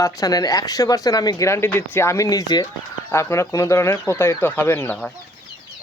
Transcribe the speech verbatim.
বাচ্চা নেন একশো পার্সেন্ট আমি গ্যারান্টি দিচ্ছি, আমি নিজে, আপনারা কোনো ধরনের প্রতারিত হবেন না।